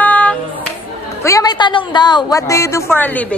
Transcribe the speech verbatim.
Kuya, may tanong daw. What do you do for a living?